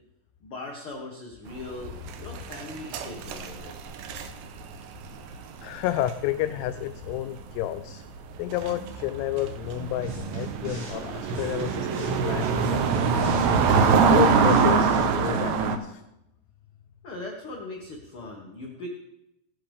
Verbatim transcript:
Barca versus Real. What can we say about it? Cricket has its own chaos. Think about Chennai versus Mumbai in I P L or Australia versus England in cricket. Both protests never ends. Ah, that's what makes it fun. You pick